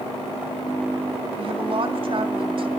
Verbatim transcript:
We have a lot of traveling to do.